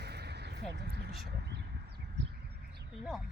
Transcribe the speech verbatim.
Perde di Richereau. Long.